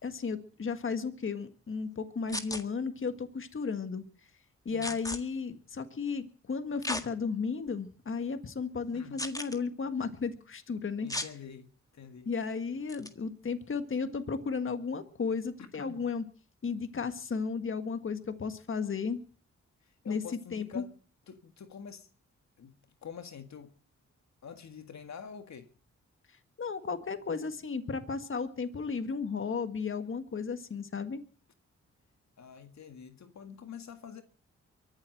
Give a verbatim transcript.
assim, eu já faz o quê? Um, um pouco mais de um ano que eu tô costurando. E aí, só que quando meu filho tá dormindo, aí a pessoa não pode nem fazer barulho com a máquina de costura, né? Entendi, entendi. E aí, o tempo que eu tenho, eu tô procurando alguma coisa. Tu tem alguma indicação de alguma coisa que eu posso fazer Eu nesse posso te tempo? indicar. Tu, tu come, como assim? Tu antes de treinar ou o quê? Não, qualquer coisa assim, para passar o tempo livre, um hobby, alguma coisa assim, sabe? Ah, entendi. Tu pode começar a fazer.